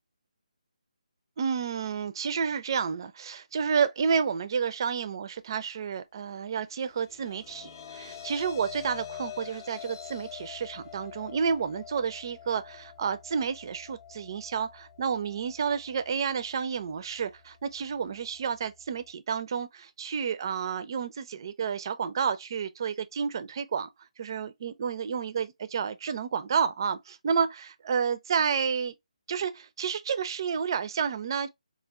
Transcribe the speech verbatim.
嗯，其实是这样的，就是因为我们这个商业模式它是，呃，要结合自媒体。其实我最大的困惑就是在这个自媒体市场当中，因为我们做的是一个，呃，自媒体的数字营销，那我们营销的是一个 A I 的商业模式，那其实我们是需要在自媒体当中去，啊，用自己的一个小广告去做一个精准推广，就是用用一个用一个，呃，叫智能广告啊。那么，呃，在就是其实这个事业有点儿像什么呢？